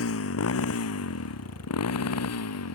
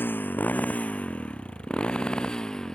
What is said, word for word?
(no speech)